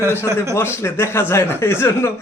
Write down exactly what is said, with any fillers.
সাথে বসলে দেখা যায় না, এই জন্য